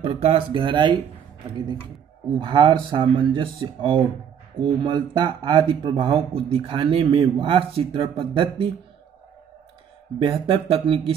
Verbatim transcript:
प्रकाश, गहराई, आगे देखिए, उभार, सामंजस्य और कोमलता आदि प्रभावों को दिखाने में वास्तु चित्रण पद्धति बेहतर तकनीकी